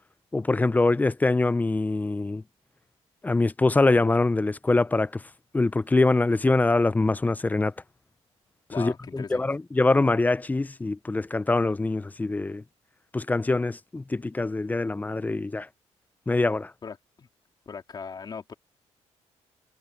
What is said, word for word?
O por ejemplo, este año a mi, a mi esposa la llamaron de la escuela para que, fu- el- porque le iban a- les iban a dar a las mamás una serenata. Entonces Wow, qué llevaron, interesante. llevaron, llevaron mariachis y pues les cantaron a los niños así de, pues canciones típicas del Día de la Madre y ya, media hora. Por, ac- por acá, no,